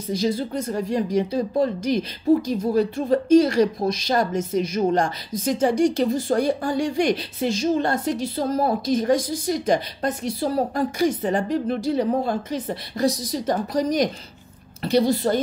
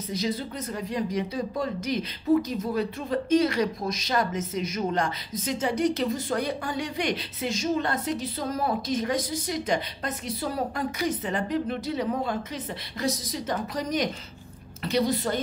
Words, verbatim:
Jésus-Christ revient bientôt. Et Paul dit, pour qu'il vous retrouve irréprochable ces jours-là. C'est-à-dire que vous soyez enlevés. Ces jours-là, ceux qui sont morts, qui ressuscitent, parce qu'ils sont morts en Christ. La Bible nous dit, les morts en Christ ressuscitent en premier. Que vous soyez